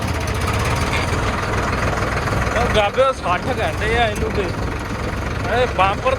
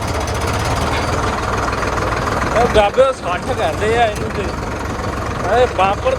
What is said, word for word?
ਗਾਬੇ ਸੱਠ ਕਹਿੰਦੇ ਆ ਇਹਨੂੰ ਤੇ ਇਹ ਬਾਪਰ